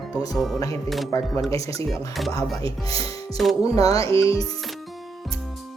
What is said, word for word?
two. So, unahin natin yung part one guys kasi ang haba-haba eh. So, una is